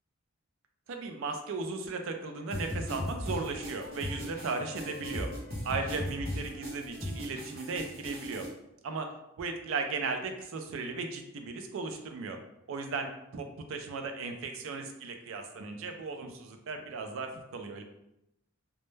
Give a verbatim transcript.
Tabii maske uzun süre takıldığında nefes almak zorlaşıyor ve yüzde tahriş edebiliyor. Ayrıca mimikleri gizlediği için iletişimi de etkileyebiliyor. Ama bu etkiler genelde kısa süreli ve ciddi bir risk oluşturmuyor. O yüzden toplu taşımada enfeksiyon riskiyle kıyaslanınca bu olumsuzluklar biraz daha hafif kalıyor.